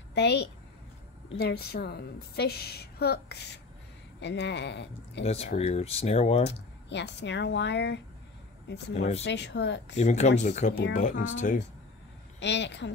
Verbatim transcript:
bait. There's some fish hooks, and that. That's for your snare wire? Yeah, snare wire. And some and more fish hooks. Even comes with a couple of buttons, too. And it comes